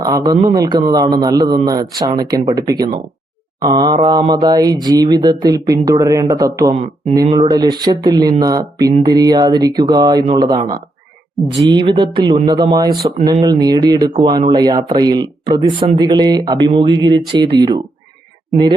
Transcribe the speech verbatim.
അകന്നു നിൽക്കുന്നതാണ് നല്ലതെന്ന് ചാണക്യൻ പഠിപ്പിക്കുന്നു. ആറാമതായി ജീവിതത്തിൽ പിന്തുടരേണ്ട തത്വം നിങ്ങളുടെ ലക്ഷ്യത്തിൽ നിന്ന് പിന്തിരിയാതിരിക്കുക എന്നുള്ളതാണ്. ജീവിതത്തിൽ ഉന്നതമായ സ്വപ്നങ്ങൾ നേടിയെടുക്കുവാനുള്ള യാത്രയിൽ പ്രതിസന്ധികളെ അഭിമുഖീകരിച്ചേ തീരൂ.